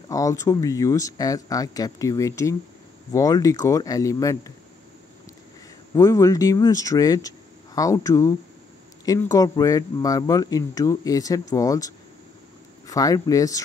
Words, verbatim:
also be used as a captivating wall decor element. We will demonstrate how to incorporate marble into ancient walls, fireplace